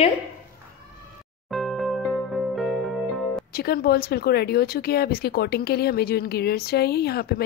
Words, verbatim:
Chicken balls बिल्कुल ready हो चुकी है। अब इसकी कोटिंग के लिए हमें जो इंग्रेडिएंट्स चाहिए, यहाँ पे मैं